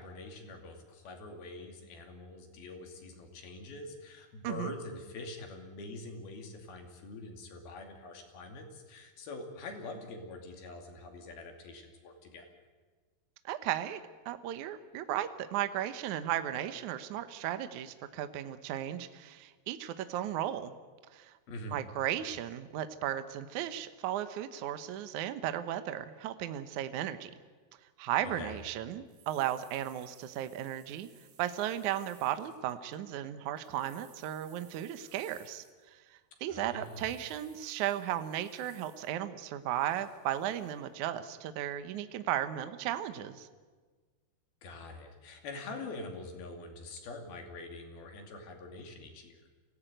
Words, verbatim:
hibernation are both clever ways animals deal with seasonal changes. Birds and fish have amazing ways to find food and survive in harsh climates. So I'd love to get more details on how these adaptations work together. Okay. Uh, well, you're you're right that migration and hibernation are smart strategies for coping with change, each with its own role. Hmm. Migration lets birds and fish follow food sources and better weather, helping them save energy. Okay. Hibernation allows animals to save energy by slowing down their bodily functions in harsh climates or when food is scarce. These Oh. adaptations show how nature helps animals survive by letting them adjust to their unique environmental challenges. Got it. And how do animals know when to start migrating or enter hibernation each year?